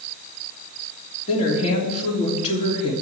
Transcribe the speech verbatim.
Then her hand flew up to her hip.